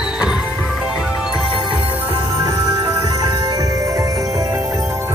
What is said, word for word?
(no speech)